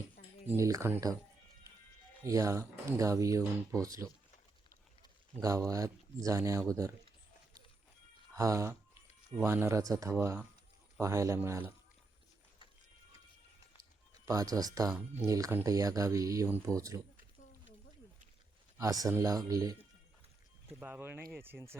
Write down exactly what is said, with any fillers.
नीलकंठ या गावी येऊन पोहोचलो. गावात जाण्याअगोदर हा वानराचा थवा पाहायला मिळाला. पाच वाजता नीलकंठ या गावी येऊन पोहोचलो. आसन लागले.